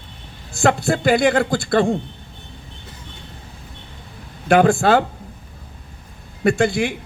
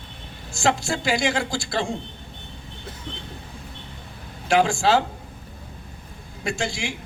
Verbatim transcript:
सबसे पहले अगर कुछ कहूं, डाबर साहब, मित्तल जी,